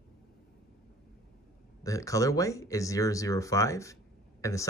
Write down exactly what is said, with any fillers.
The colorway is zero zero five, and the